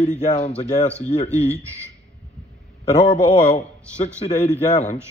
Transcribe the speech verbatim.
eighty gallons of gas a year each. At Horrible Oil, sixty to eighty gallons.